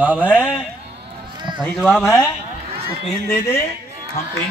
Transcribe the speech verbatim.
जवाब है, सही जवाब है। इसको पेन दे दे, हम पेन